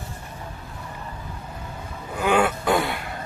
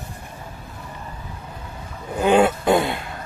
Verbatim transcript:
(no speech)